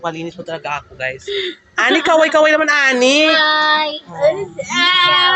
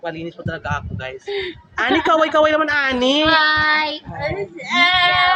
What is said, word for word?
Malinis po talaga ako, guys. Ani, kaway-kaway naman, Ani. Hi! Oh.